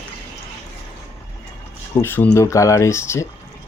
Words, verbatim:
খুব সুন্দর কালার এসছে।